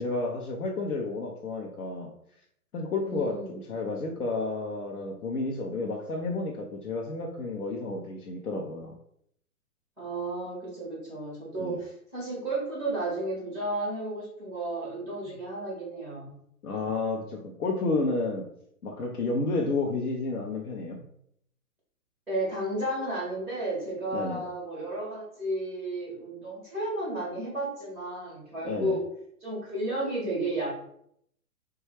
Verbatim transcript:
제가 사실 활동적인 거 워낙 좋아하니까 사실 골프가 좀 음, 잘 맞을까라는 고민이 있었거든요. 막상 해보니까 또 제가 생각한 거 이상으로 되게 재밌더라고요. 아, 그쵸, 그쵸. 저도 네. 사실 골프도 나중에 도전해보고 싶은 거 운동 중에 하나긴 해요. 아, 그쵸. 그럼 골프는 막 그렇게 염두에 두고 계시지는 않는 편이에요? 네, 당장은 아닌데 네네. 제가 뭐 여러 가지 운동 체험은 많이 해봤지만 네네. 결국 좀 근력이 되게